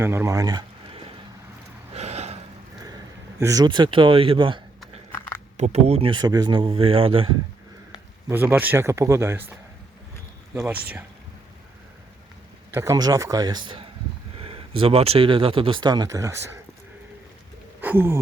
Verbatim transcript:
normalnie. Zrzucę to i chyba po południu sobie znowu wyjadę, bo zobaczcie jaka pogoda jest. Zobaczcie, taka mrzawka jest. Zobaczę ile za to dostanę teraz. Fuh.